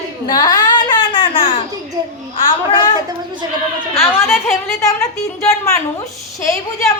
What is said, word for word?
না না না না আমরা আমাদের ফ্যামিলিতে আমরা তিনজন মানুষ, সেই বুঝে